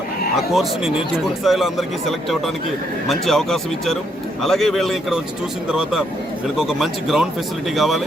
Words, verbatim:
ఆ కోర్సుని నేర్చుకున్న స్థాయిలో అందరికీ సెలెక్ట్ అవ్వడానికి మంచి అవకాశం ఇచ్చారు. అలాగే వీళ్ళని ఇక్కడ వచ్చి చూసిన తర్వాత వీళ్ళకి ఒక మంచి గ్రౌండ్ ఫెసిలిటీ కావాలి,